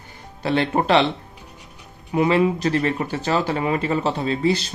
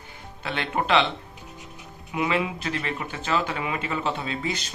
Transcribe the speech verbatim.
তাহলে total moment যদি বের করতে চাও তাহলে মোমেন্ট ইকুয়াল কত হবে বিশ